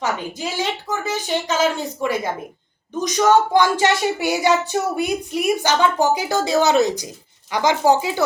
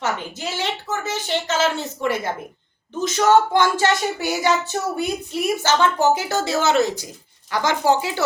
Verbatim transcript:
পাবে, যে লেট করবে সে কালার মিস করে যাবে। দুশো পঞ্চাশে পেয়ে যাচ্ছ উইথ স্লিভস, আবার পকেটও দেওয়া রয়েছে, আবার পকেটও